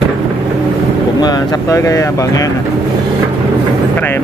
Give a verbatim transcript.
Cũng uh, sắp tới cái bờ ngang nè. Cái này